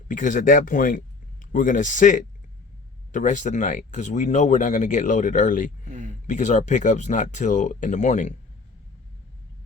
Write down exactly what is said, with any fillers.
because at that point we're going to sit the rest of the night because we know we're not going to get loaded early mm. because our pickup's not till in the morning.